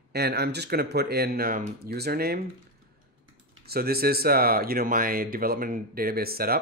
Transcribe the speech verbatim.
And I'm just going to put in um, username. So this is, uh, you know, my development database setup.